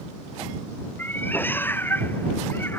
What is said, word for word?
(no speech)